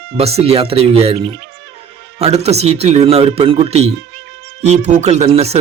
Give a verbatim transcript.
ബസ്സിൽ യാത്ര ചെയ്യുകയായിരുന്നു. അടുത്ത സീറ്റിലിരുന്ന ഒരു പെൺകുട്ടി ഈ പൂക്കൾ തന്നെ